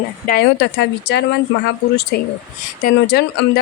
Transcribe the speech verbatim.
ડાયો તથા વિચારવાન મહાપુરુષ થઈ ગયો. તેનો જન્મ અમદાવાદ